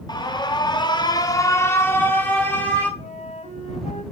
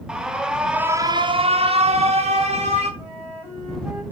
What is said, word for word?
(no speech)